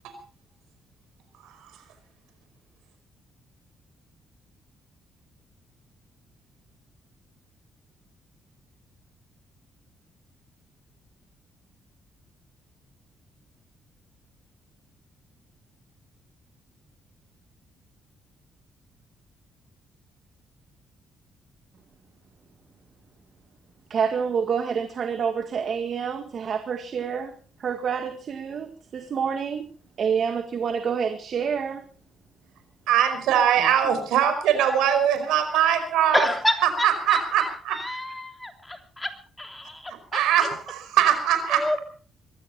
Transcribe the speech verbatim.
Catherine, we'll go ahead and turn it over to A M to have her share her gratitudes this morning. A M, if you want to go ahead and share. I'm sorry, I was talking away with my mic on.